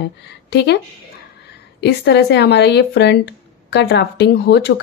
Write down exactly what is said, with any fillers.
ठीक है, इस तरह से हमारा ये फ्रंट का ड्राफ्टिंग हो चुका